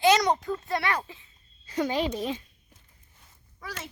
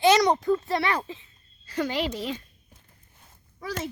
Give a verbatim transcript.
animal pooped them out. Maybe. Or they